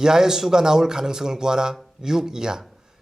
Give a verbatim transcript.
이하의 수가 나올 가능성을 구하라. 육 이하.